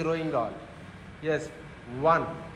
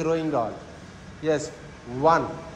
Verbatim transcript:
Throwing all. Yes, one.